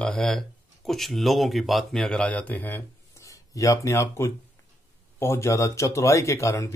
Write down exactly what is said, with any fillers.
है, कुछ लोगों की बात में अगर आ जाते हैं या अपने आप को बहुत ज्यादा चतुराई के कारण